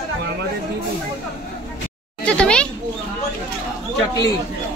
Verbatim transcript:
তুমি চকলি